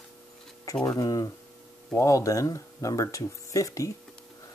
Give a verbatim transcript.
Jordan Walden, number two fifty.